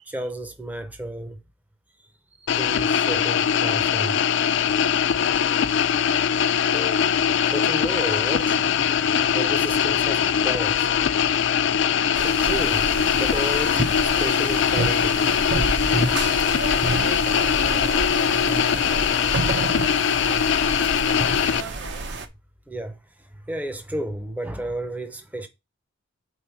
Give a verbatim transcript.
Choices matter in the second passion. Getting more, right? Ecosystems have pause. So true, but always, especially scientific. Yeah, yeah, it's true, but uh, it's special.